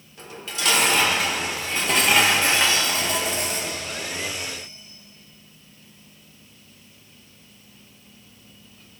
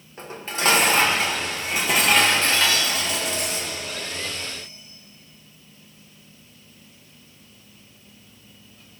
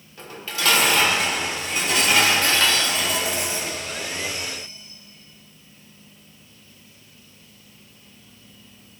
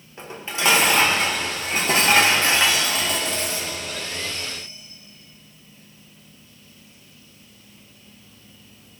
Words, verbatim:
(no speech)